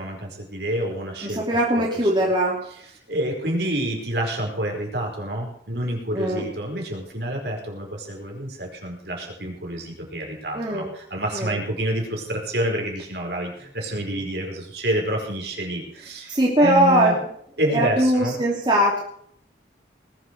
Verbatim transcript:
mancanza di idee o una Non scelta sapeva come chiuderla. E quindi ti lascia un po' irritato, no, non Mh. incuriosito. Invece un finale aperto come può essere quello di Inception ti lascia più incuriosito che irritato, no, Mh, al massimo hai un mh. pochino di frustrazione perché dici: "No dai, adesso mi devi dire cosa succede", però finisce lì. Sì, però Ehm, è era diverso, più no? sensato.